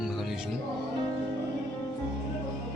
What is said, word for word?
mécanisme